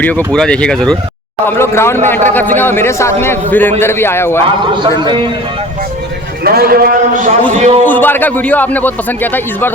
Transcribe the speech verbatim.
Video को पूरा देखिएगा ज़रूर। हम लोग ग्राउंड में एंटर कर चुके हैं और मेरे साथ में वीरेंद्र भी आया हुआ है। उस, उस बार का वीडियो आपने बहुत पसंद किया था, इस बार